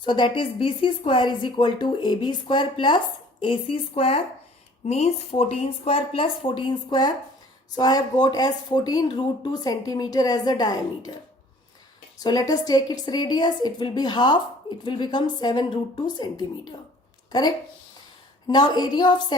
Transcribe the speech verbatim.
So that is B C square is equal to A B square plus A C square, means fourteen square plus fourteen square. So I have got as fourteen root two centimeter as the diameter. So let us take its radius. It will be half. It will become seven root two centimeter. Correct? Now area of